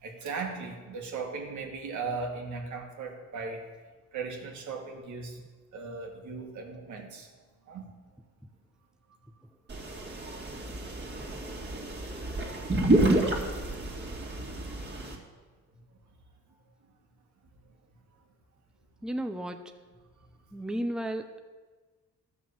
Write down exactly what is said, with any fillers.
Exactly. The shopping may be uh, in a comfort by traditional shopping gives uh, you a movements. Huh? You know what? Meanwhile,